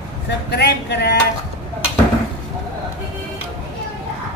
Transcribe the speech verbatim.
Subscribe करा.